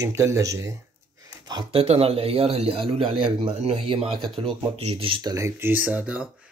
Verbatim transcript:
مثلجة حطيتها على العيار اللي قالوا لي عليها، بما انه هي مع كتالوج ما بتجي ديجيتال، هي بتجي سادة.